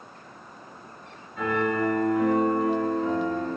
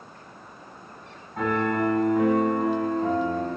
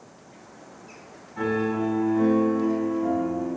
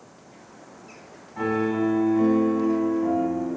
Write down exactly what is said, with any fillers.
(no speech)